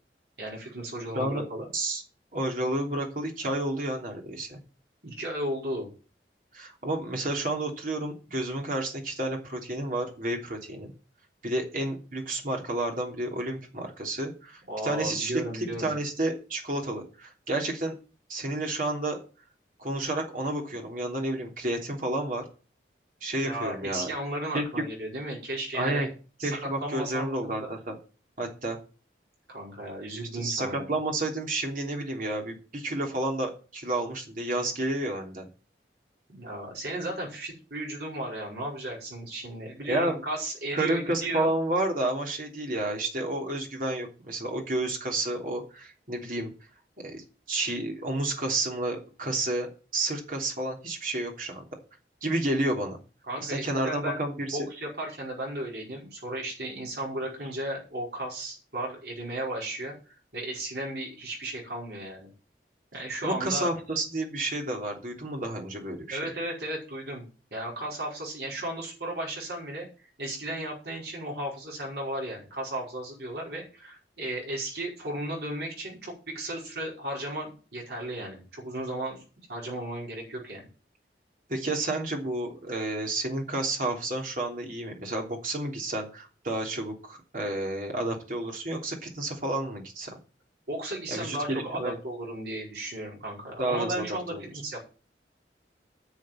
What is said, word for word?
Yani Fitness Şu hocalığı anda bırakalı. hocalığı bırakalı iki ay oldu ya neredeyse. İki ay oldu. Ama mesela şu anda oturuyorum. Gözümün karşısında iki tane proteinim var. Whey proteinim. Bir de en lüks markalardan biri Olimp markası. Bir Aa, tanesi biliyorum çilekli, bir biliyorum. tanesi de çikolatalı. Gerçekten seninle şu anda konuşarak ona bakıyorum. Yanında ne bileyim kreatin falan var. Şey Ya yapıyorum eski ya. anların aklına Keşke, geliyor değil mi? Keşke yani aynen keşke bak gözlerim doldu sakatlanmasaydım da. hatta. Hatta Kanka ya işte üzüldüm sana. sakatlanmasaydım şimdi ne bileyim ya bir, bir kilo falan da kilo almıştım diye yaz geliyor ya önden. Ya senin zaten fit bir vücudun var ya. Ne yapacaksın şimdi? Biliyorum Ya kas eriyor karın kası gidiyor. falan var da ama şey değil ya işte o özgüven yok. Mesela o göğüs kası, o ne bileyim e, çi- omuz kasımlı kası, sırt kası falan hiçbir şey yok şu anda. Gibi geliyor bana. Kanka Aslında eskiden kenardan ben bakan birisi boks yaparken de ben de öyleydim. Sonra işte insan bırakınca o kaslar erimeye başlıyor. Ve eskiden bir hiçbir şey kalmıyor yani. Yani şu ama kas anda hafızası diye bir şey de var. Duydun mu daha önce böyle bir evet şey? evet evet duydum. Ya kas hafızası yani şu anda spora başlasan bile eskiden yaptığın için o hafıza sende var yani. Kas hafızası diyorlar ve e, eski formuna dönmek için çok bir kısa süre harcaman yeterli yani. Çok uzun zaman harcamaman gerek yok yani. Peki ya sence bu e, senin kas hafızan şu anda iyi mi? Mesela boksa mı gitsen daha çabuk e, adapte olursun yoksa fitness'a falan mı gitsen? Boksa Ya gitsem vücut daha çok geliştirme adapte olurum diye düşünüyorum kanka. daha Ama hızlı ben şu adapte anda olursun. fitness yap